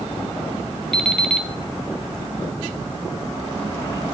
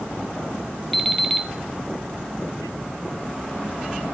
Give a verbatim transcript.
(no speech)